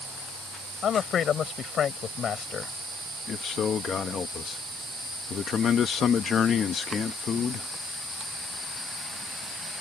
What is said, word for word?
I'm afraid I must be frank with Master. If so, God help us. With a tremendous summit journey and scant food,